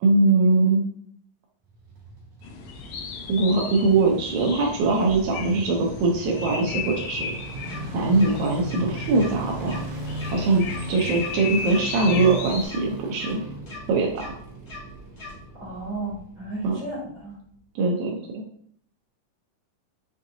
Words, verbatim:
嗯，我我觉得它主要还是讲就是这个夫妻关系或者是男女关系的复杂吧，好像就是这个跟善恶关系也不是特别大。哦，原来是这嗯，样的。对对对。